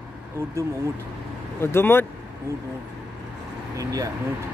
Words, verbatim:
उर्दू ऊँट उर्दू ऊँट ऊँट इंडिया ऊँट